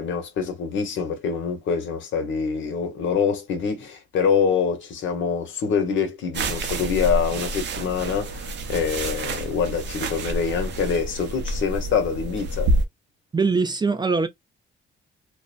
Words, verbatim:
Abbiamo speso pochissimo perché comunque siamo stati o- loro ospiti, però ci siamo super divertiti. Sono stato via una settimana e guarda, ci ritornerei anche adesso. Tu ci sei mai stato ad Ibiza? Bellissimo. Allora,